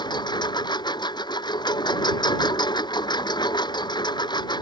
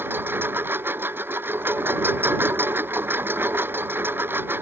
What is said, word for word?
(no speech)